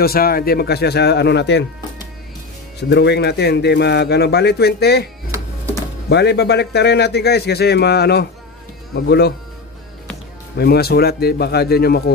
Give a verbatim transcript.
Sa hindi magkasya sa ano natin, sa drawing natin, hindi mag ano, bali twenty. Bali babalik ta rin natin guys kasi ma ano, magulo. May mga sulat, di baka dyan yung makuha.